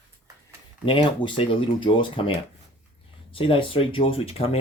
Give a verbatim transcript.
Now we see the little jaws come out. See those three jaws which come out?